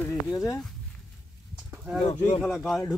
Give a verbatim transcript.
ঠিক আছে জয়ী খেলা গায়ে